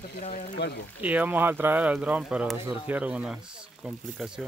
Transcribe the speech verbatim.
Íbamos a traer al dron, pero surgieron unas complicaciones.